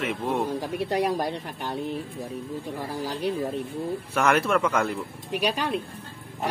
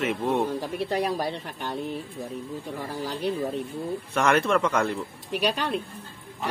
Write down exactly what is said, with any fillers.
ribu. Hmm, tapi kita yang bayar sekali dua ribu, terus orang lagi dua ribu. Sehari itu berapa kali, Bu? Tiga kali.